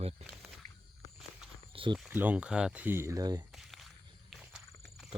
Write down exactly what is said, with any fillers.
เปิดสุดลงคาที่เลย